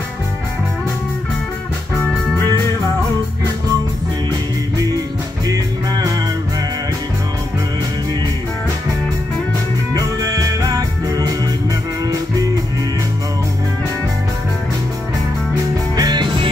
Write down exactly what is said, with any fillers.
Well, I hope you won't see me in my ragged company. You know that I could never be alone.